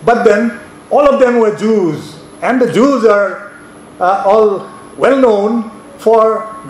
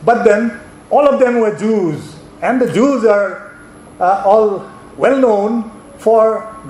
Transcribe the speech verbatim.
But then all of them were Jews, and the Jews are uh, all well known for